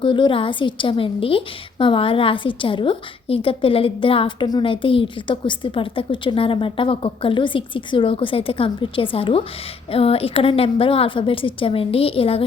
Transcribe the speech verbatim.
ముగ్గులు రాసి ఇచ్చామండి, మా వారు రాసి ఇచ్చారు. ఇంకా పిల్లలిద్దరు ఆఫ్టర్నూన్ అయితే వీటితో కుస్తీ పడతా కూర్చున్నారన్నమాట. ఒక్కొక్కరు సిక్స్ సిక్స్ సుడోకుస్ అయితే కంప్లీట్ చేశారు. ఇక్కడ నెంబరు ఆల్ఫాబెట్స్ ఇచ్చామండి. ఇలాగ